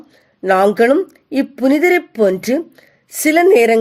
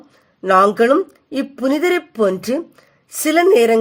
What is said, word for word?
நாங்களும் இப்புனிதரைப் போன்று சில நேரங்கள்